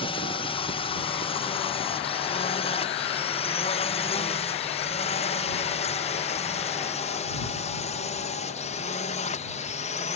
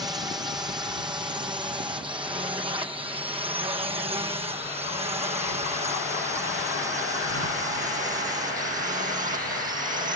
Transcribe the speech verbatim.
(no speech)